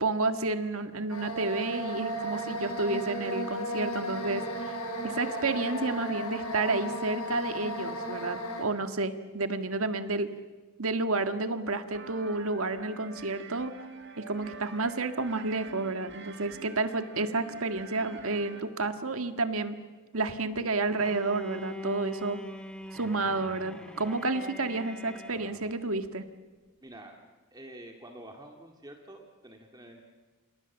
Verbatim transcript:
pongo así en, un- en una T V y es como si yo estuviese en el concierto. Entonces, esa experiencia más bien de estar ahí cerca de ellos, ¿verdad? O no sé, dependiendo también del, del lugar donde compraste tu lugar en el concierto, es como que estás más cerca o más lejos, ¿verdad? Entonces, ¿qué tal fue esa experiencia eh, en tu caso y también la gente que hay alrededor, ¿verdad? Todo eso sumado, ¿verdad? ¿Cómo calificarías esa experiencia que tuviste? Mira, eh, cuando vas a un concierto tenés que tener